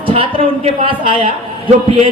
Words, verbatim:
छात्र उनके पास आया जो पीएच